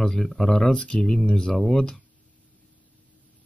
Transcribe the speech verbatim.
Араратский винный завод.